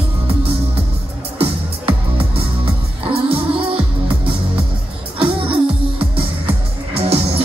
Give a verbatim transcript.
(no speech)